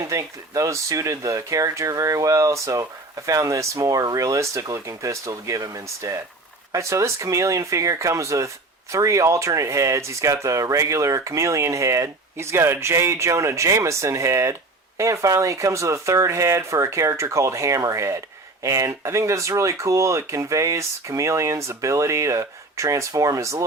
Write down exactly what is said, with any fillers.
didn't think those suited the character very well, so I found this more realistic looking pistol to give him instead. Alright, so this Chameleon figure comes with three alternate heads. He's got the regular Chameleon head, he's got a J. Jonah Jameson head, and finally he comes with a third head for a character called Hammerhead. And I think this is really cool. It conveys Chameleon's ability to transform his look.